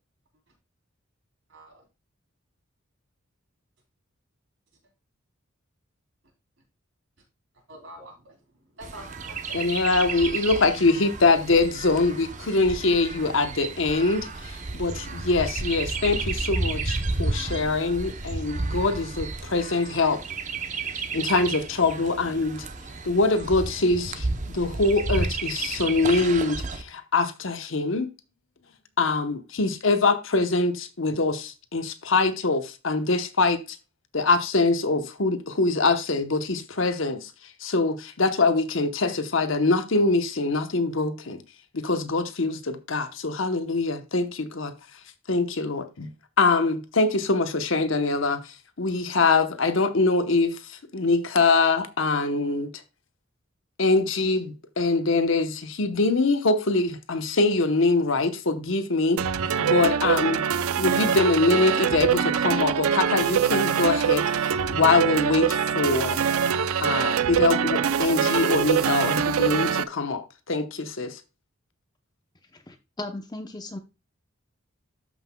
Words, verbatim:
Daniela, we, it looked like you hit that dead zone. We couldn't hear you at the end. But yes, yes, thank you so much for sharing. And God is a present help in times of trouble. And the word of God says the whole earth is surnamed after him. Um, he's ever present with us in spite of and despite the absence of who, who is absent, but his presence. So that's why we can testify that nothing missing, nothing broken, because God fills the gap. So hallelujah. Thank you, God. Thank you, Lord. Um, thank you so much for sharing, Daniela. We have, I don't know if Nika and Angie, and then there's Houdini. Hopefully I'm saying your name right. Forgive me. But um, we'll give them a minute if they're able to come up. But Kaka, you can go ahead while we wait for uh, either Angie or Nika or Houdini to come up. Thank you, sis. Um, thank you so much.